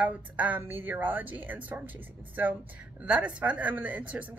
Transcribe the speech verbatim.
about um, meteorology and storm chasing. So that is fun. I'm going to enter some